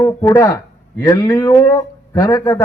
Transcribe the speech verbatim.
ಕೂಡ ಎಲ್ಲಿಯೂ ಕನಕದ